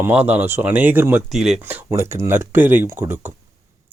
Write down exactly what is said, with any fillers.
சமாதானம், அநேகர் மத்தியிலே உனக்கு நற்பெயரையும் கொடுக்கும்.